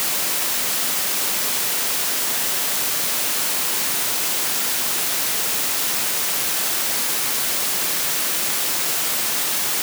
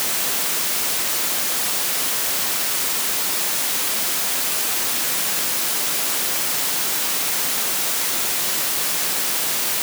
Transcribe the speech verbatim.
(no speech)